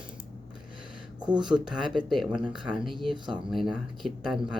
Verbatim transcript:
คู่สุดท้ายไปเตะวันอังคารที่ยี่สิบสองเลยนะคิตตันพา